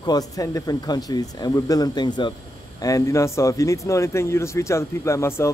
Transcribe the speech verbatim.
across ten different countries, and we're building things up. And you know, so if you need to know anything, you just reach out to people like myself.